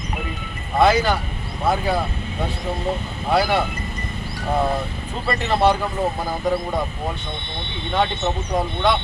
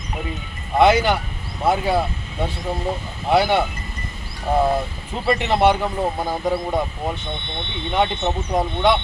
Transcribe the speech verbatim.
మరి ఆయన మార్గదర్శకంలో ఆయన చూపెట్టిన మార్గంలో మన అందరం కూడా పోవాల్సిన అవసరం ఉంది. ఈనాటి ప్రభుత్వాలు కూడా